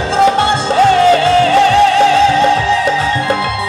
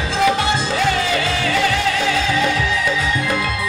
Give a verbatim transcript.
(no speech)